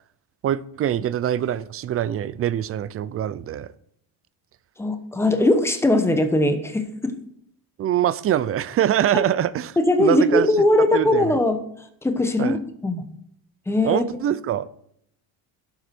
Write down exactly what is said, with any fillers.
保育園行けてないぐらいの年ぐらいにレビューしたような記憶があるんで、そっか。よく知ってますね、逆に。まあ好きなので 逆になぜか知っ自分が生まれた頃てるという。の曲知らはい。なかったの。へえ。本当ですか？